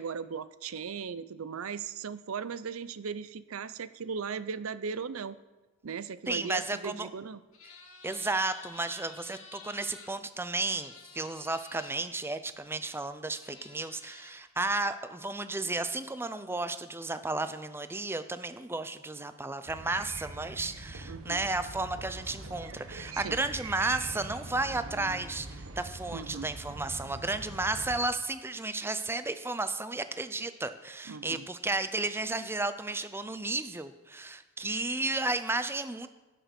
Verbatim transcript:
agora o blockchain e tudo mais, são formas da gente verificar se aquilo lá é verdadeiro ou não, né? Se aquilo Sim, mas é, é como... ou não. Exato, mas você tocou nesse ponto também, filosoficamente, eticamente falando das fake news. Ah, vamos dizer, assim como eu não gosto de usar a palavra minoria, eu também não gosto de usar a palavra massa, mas uhum. né, é a forma que a gente encontra. A Sim. grande massa não vai atrás da fonte uhum. da informação. A grande massa, ela simplesmente recebe a informação e acredita. Uhum. E porque a inteligência artificial também chegou no nível que a imagem é muito